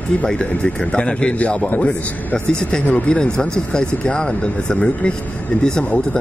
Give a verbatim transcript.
die weiterentwickeln. Davon ja, gehen wir aber natürlich. aus, dass diese Technologie dann in zwanzig, dreißig Jahren dann es ermöglicht, in diesem Auto dann